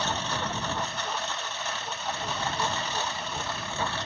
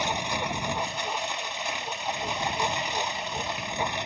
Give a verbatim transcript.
(no speech)